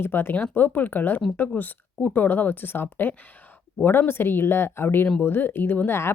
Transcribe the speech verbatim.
இன்றைக்கி பார்த்தீங்கன்னா purple colour முட்டைக்கோஸ் கூட்டோடு தான் வச்சு சாப்பிட்டேன். உடம்பு சரியில்லை அப்படின்னும்போது இது வந்து